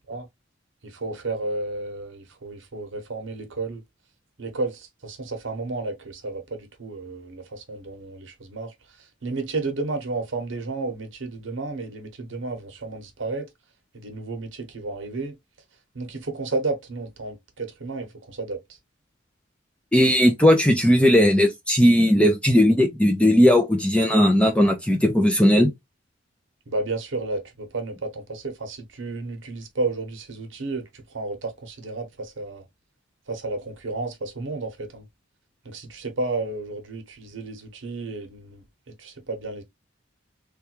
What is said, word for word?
Tu vois. Il faut faire, euh, il faut, il faut réformer l'école. L'école, de toute façon, ça fait un moment là que ça va pas du tout euh, la façon dont les choses marchent. Les métiers de demain, tu vois, on forme des gens aux métiers de demain, mais les métiers de demain vont sûrement disparaître. Il y a des nouveaux métiers qui vont arriver. Donc il faut qu'on s'adapte. Nous, en tant qu'être humain, il faut qu'on s'adapte. Et toi, tu utilises les, les outils, les outils de l'I A, de, de l'I A au quotidien dans, dans ton activité professionnelle? Bah bien sûr, là, tu peux pas ne pas t'en passer. Enfin, si tu n'utilises pas aujourd'hui ces outils, tu prends un retard considérable face à, face à la concurrence, face au monde en fait, hein. Donc si tu sais pas euh, aujourd'hui utiliser les outils et, et tu sais pas bien les